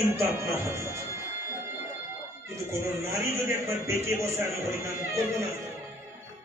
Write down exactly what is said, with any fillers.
চিন্তা আপনার হাতে আছে। কিন্তু কোন নারী যদি একবার বেঁকে বসে আমি হরিনাম করবো না